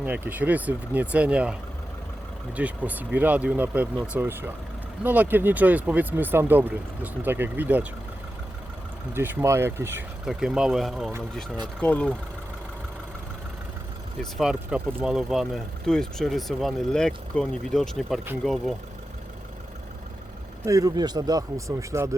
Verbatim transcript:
Jakieś rysy, wgniecenia, gdzieś po C B radiu na pewno coś. No lakierniczo jest powiedzmy stan dobry, zresztą tak jak widać. Gdzieś ma jakieś takie małe, o no gdzieś na nadkolu. Jest farbka podmalowane. Tu jest przerysowany lekko, niewidocznie parkingowo. No i również na dachu są ślady